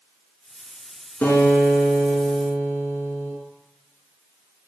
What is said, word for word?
(no speech)